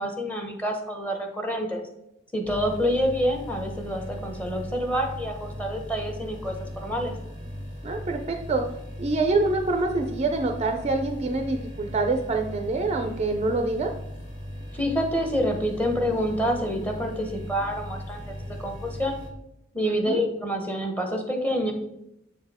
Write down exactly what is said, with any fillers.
Más dinámicas o dudas recurrentes. Si todo fluye bien, a veces basta con solo observar y ajustar detalles sin encuestas formales. Ah, perfecto. ¿Y hay alguna forma sencilla de notar si alguien tiene dificultades para entender, aunque no lo diga? Fíjate si repiten preguntas, evita participar o muestran gestos de confusión. Divide la información en pasos pequeños